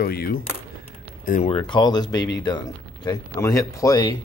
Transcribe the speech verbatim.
show you, and then we're gonna call this baby done. Okay, I'm gonna hit play.